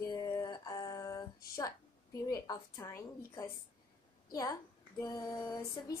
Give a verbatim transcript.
the uh, short period of time because yeah, the service